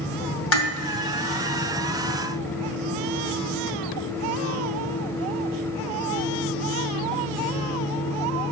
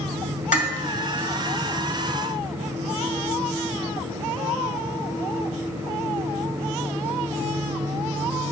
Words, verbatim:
(no speech)